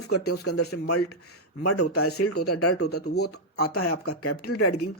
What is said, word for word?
करते हैं उसके अंदर से मल्ट मड होता है, सिल्ट होता है, डर्ट होता है, तो वो आता है आपका कैपिटल ड्रैगिंग।